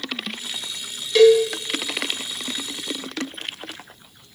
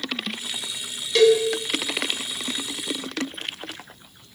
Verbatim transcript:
(no speech)